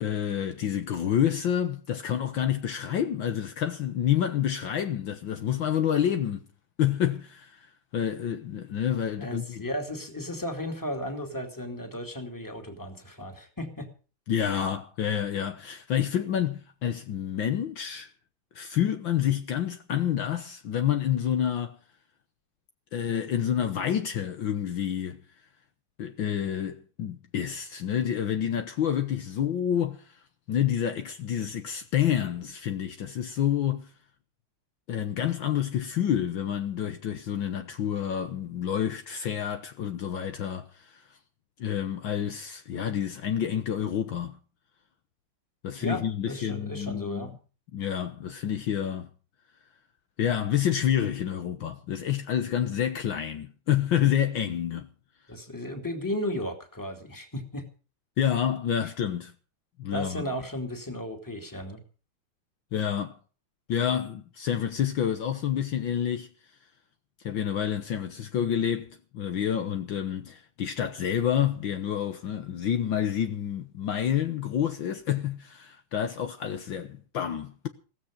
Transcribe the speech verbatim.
äh, diese Größe, das kann man auch gar nicht beschreiben. Also das kannst du niemandem beschreiben. Das, das muss man einfach nur erleben. Weil, äh, ne, weil Ja, es, irgendwie, ja, es ist, es ist auf jeden Fall was anderes, als in äh, Deutschland über die Autobahn zu fahren. ja, ja, ja, ja. Weil ich finde, man als Mensch fühlt man sich ganz anders, wenn man in so einer, äh, in so einer Weite irgendwie äh, ist. Ne? Die, wenn die Natur wirklich so, ne, dieser Ex, dieses Expanse, finde ich, das ist so äh, ein ganz anderes Gefühl, wenn man durch, durch so eine Natur läuft, fährt und so weiter, ähm, als ja, dieses eingeengte Europa. Das finde ich hier Ja, ein ist schon, ist schon so, bisschen, ja. ja, das finde ich hier ja ein bisschen schwierig in Europa. Das ist echt alles ganz sehr klein, sehr eng. Das ist wie wie in New York quasi. Ja, ja, stimmt. Das ist Ja. ja auch schon ein bisschen europäisch, ja, ne? Ja, ja, San Francisco ist auch so ein bisschen ähnlich. Ich habe hier eine Weile in San Francisco gelebt, oder wir, und ähm, die Stadt selber, die ja nur auf ne, sieben mal sieben Meilen groß ist, da ist auch alles sehr bam.